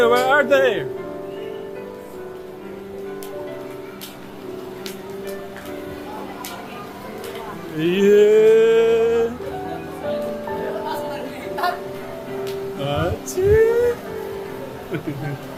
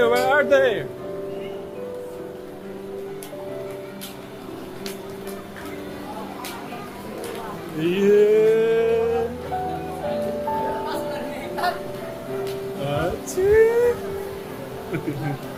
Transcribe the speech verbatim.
Where are they? Yeah. That's it.